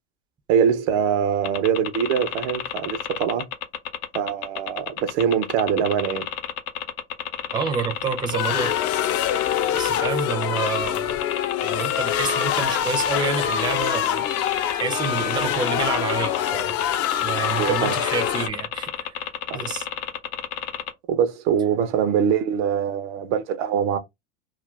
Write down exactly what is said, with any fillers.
هي لسه رياضة جديدة فاهم، فلسه طالعة. ف... بس هي ممتعة للأمانة يعني. اه انا جربتها كذا مرة، بس فاهم لما لما انت بتحس ان انت مش كويس قوي يعني في اللعبة، تحس ان اللي قدامك هو اللي بيلعب عليك، فاهم؟ ما ما أيوة كملتش فاهم. فيها كتير يعني. بس وبس. ومثلا بالليل آه، بنزل قهوة مع